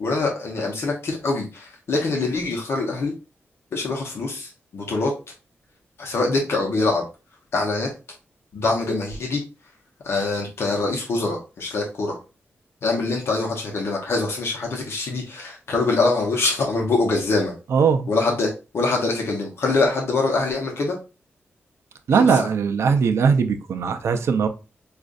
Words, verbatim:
ولا يعني امثله كتير قوي. لكن اللي بيجي يختار الاهلي باشا بياخد فلوس بطولات، سواء دكه او بيلعب، اعلانات، دعم جماهيري. آه انت رئيس وزراء مش لاعب كوره. اعمل اللي انت عايزه محدش هيكلمك. حازم حسين الشحات ماسك الشيبي كانوا بالقلم على وشه عمل بقه جزامه. اه. ولا حد ولا حد عارف يكلمه. خلي بقى حد بره الاهلي يعمل كده. لا لا، انسى. الاهلي الاهلي بيكون هتحس ان هو